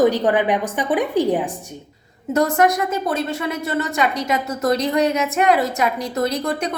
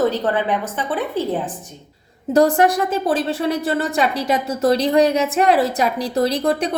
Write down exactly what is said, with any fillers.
তৈরি করার ব্যবস্থা করে ফিরে আসছি। ধোসার সাথে পরিবেশনের জন্য চাটনিটা তো তৈরি হয়ে গেছে, আর ওই চাটনি তৈরি করতে